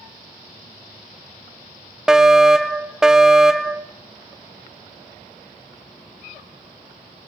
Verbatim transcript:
(no speech)